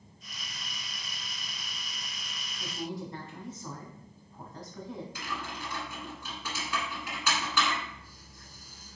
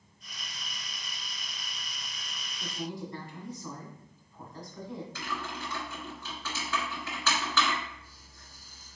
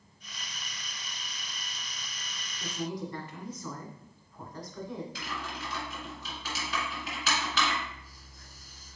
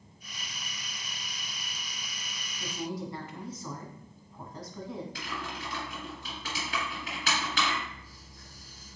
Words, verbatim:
The ten did not draw his sword. Porthos put his.